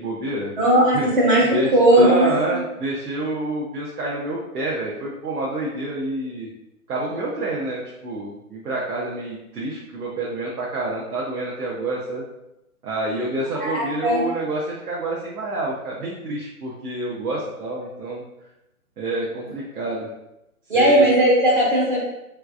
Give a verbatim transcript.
Bobeira, Nossa, você machucou, aham, nossa. deixei o peso cair no meu pé, velho. Foi, pô, uma doideira e acabou com o meu treino, né? Tipo, vim pra casa meio triste, porque meu pé doendo pra caramba, tá doendo até agora, sabe? Aí eu dei essa bobeira, o negócio é ficar agora sem malhar, vou ficar bem triste, porque eu gosto e tal, então é complicado. E aí, Você mas aí você já tá pensando